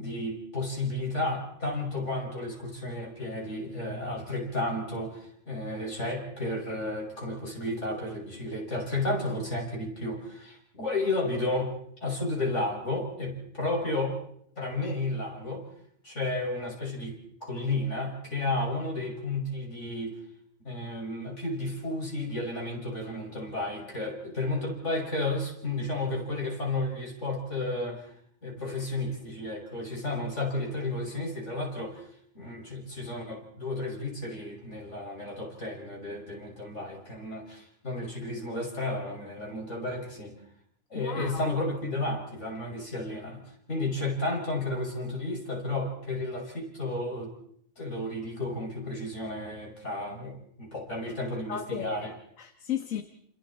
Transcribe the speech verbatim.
di possibilità, tanto quanto le escursioni a piedi, eh, altrettanto eh, c'è per, come possibilità per le biciclette, altrettanto forse anche di più. Io abito a sud del lago e proprio tra me e il lago c'è una specie di collina che ha uno dei punti di, ehm, più diffusi di allenamento per le mountain bike. Per le mountain bike, diciamo per quelli che fanno gli sport eh, professionistici, ecco, ci stanno un sacco di atleti professionisti, tra l'altro mh, ci, ci sono due o tre svizzeri nella, nella top ten del de mountain bike, non, non nel ciclismo da strada, ma nella mountain bike sì. E, wow. e stanno proprio qui davanti, fanno che si allenano. Quindi c'è tanto anche da questo punto di vista, però per l'affitto te lo ridico con più precisione tra un po', dammi il tempo di investigare. Sì, sì.